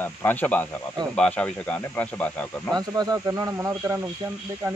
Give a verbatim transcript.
ප්‍රංශ භාෂාව. අපි භාෂා විෂය ගන්න ප්‍රංශ භාෂාව කරනවා. ප්‍රංශ භාෂාව කරනවා නම් මොනවද කරන්න විෂයන් දෙක